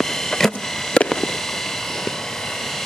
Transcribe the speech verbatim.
(no speech)